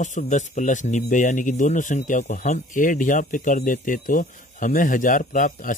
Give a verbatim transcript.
नौ सौ दस प्लस नब्बे यानी कि दोनों संख्या को हम ऐड यहाँ पे कर देते तो हमें हजार प्राप्त